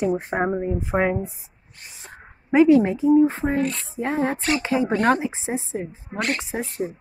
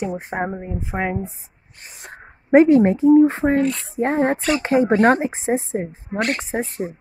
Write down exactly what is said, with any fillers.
connecting with family and friends. Maybe making new friends. Yeah, that's okay, but not excessive. Not excessive.